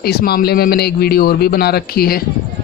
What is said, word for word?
इस मामले में मैंने एक वीडियो और भी बना रखी है।